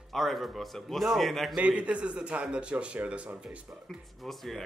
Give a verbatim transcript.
All right, Barbosa. We'll no, see you next maybe week. Maybe this is the time that you'll share this on Facebook. We'll see you next week.